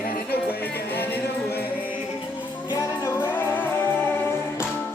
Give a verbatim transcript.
Getting away, getting away, getting away.